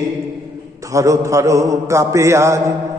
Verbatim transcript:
থর থর কাঁপে আজ